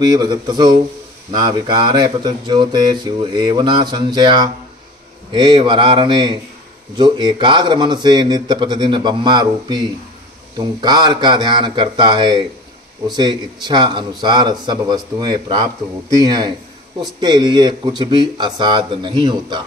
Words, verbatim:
विभजत्सो ना विकारे प्रत्युज्योते शिव एव ना संशया। हे वरारणे, जो एकाग्र मन से नित्य प्रतिदिन ब्रह्मा रूपी तुंकार का ध्यान करता है उसे इच्छा अनुसार सब वस्तुएं प्राप्त होती हैं, उसके लिए कुछ भी असाध्य नहीं होता।